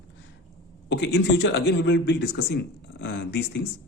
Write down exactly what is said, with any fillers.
Okay, in future again we will be discussing uh, these things.